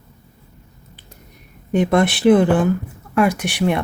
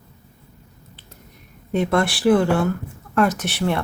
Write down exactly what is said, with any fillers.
Ve başlıyorum. Artışımı yaptım.